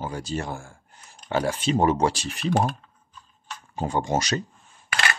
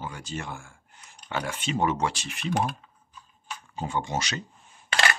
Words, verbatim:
on va dire, à la fibre, le boîtier fibre, hein, qu'on va brancher.